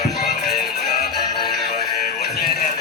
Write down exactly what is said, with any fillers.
(no speech)